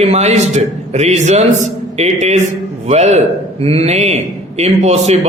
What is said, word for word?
Reasons it is well, nay, impossible.